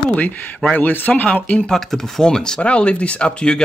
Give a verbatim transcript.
probably, right, will somehow impact the performance. But I'll leave this up to you guys.